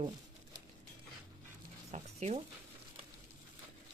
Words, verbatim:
saksiu.